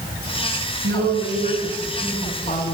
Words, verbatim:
No way to keep